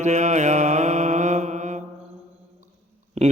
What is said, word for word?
ਧਿਆਇਆ।